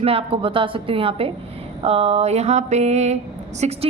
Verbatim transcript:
मैं आपको बता सकती हूँ यहाँ पे आ, यहाँ पे साठ